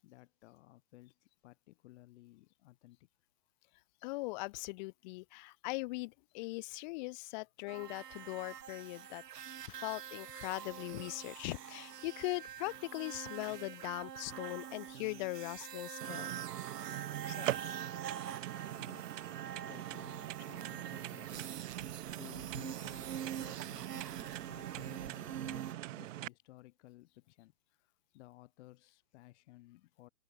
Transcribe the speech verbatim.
that uh, felt particularly authentic. Oh, absolutely. I read a series set during the Tudor period that felt incredibly researched. You could practically smell the damp stone and hear the rustling scale. Sorry. Unlike uh, historical fiction, the author's passion for